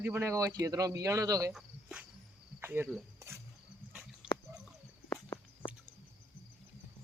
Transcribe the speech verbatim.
પણ એક ક્ષેત્રમાં બિયાણો તો કે એટલે